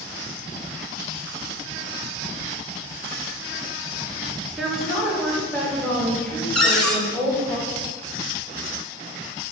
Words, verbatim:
There was not a word founded on truth or an old